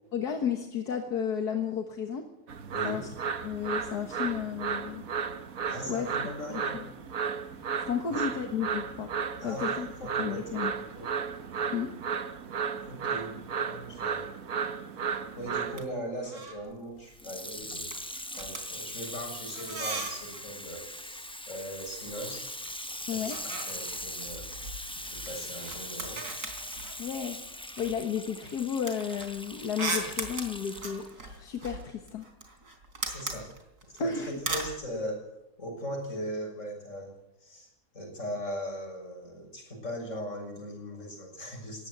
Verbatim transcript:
Regarde, mais si tu tapes euh, L'amour au présent, alors, c'est euh, c'est un film euh, ouais, franco-britannique, je crois. Enfin, peut-être franco-britannique. Hmm. Et du coup, là, là, ça fait un moment que je suis pas allé. Je vais voir, je vais essayer de voir un second euh, Sinos. Ouais. Je vais passer un bon moment. Ouais. Ouais, il, a, il était très beau, euh, L'amour au présent, mais il était super triste. Hein. C'est ça. C'est très triste euh, au point que voilà, t'as, t'as, tu peux pas genre lui donner une mauvaise note. Juste